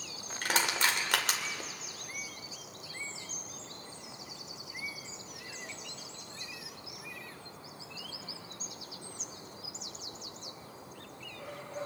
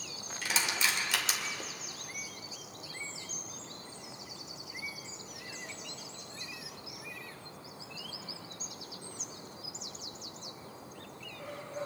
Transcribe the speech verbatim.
(no speech)